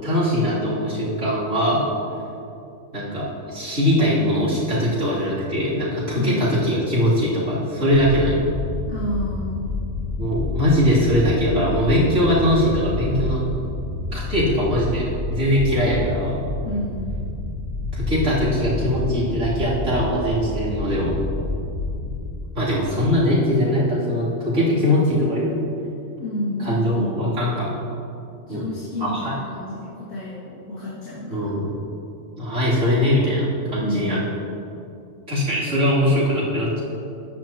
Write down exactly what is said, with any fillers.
楽しいなと思う瞬間は、なんか知りたいものを知った時とかじゃなくて、なんか解けた時が気持ちいいとか、それだけなんよ。ああ、もうマジでそれだけやから、もう勉強が楽しいとか、勉強の過程とかマジで全然嫌いやから、うん。解けた時が気持ちいいってだけやったら、まあ全知全能でも。まあでもそんな全知全能やったら、その解けて気持ちいいとかいううん。感情もわからんか。うん。調子いいあ、はい。みたいな感じで答え分かっちゃうな。うん。はい、それね、みたいな感じになる。確かにそれは面白くなくなっちゃう。